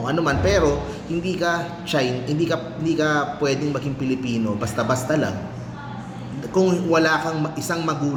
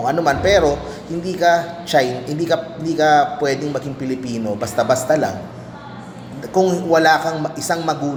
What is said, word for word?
Ano man, pero hindi ka China, hindi ka hindi ka pwedeng maging Pilipino basta-basta lang kung wala kang isang magulang